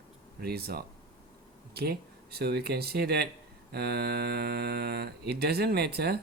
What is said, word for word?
result. Okay, so we can say that uh, it doesn't matter